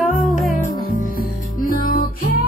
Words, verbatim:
going, no care.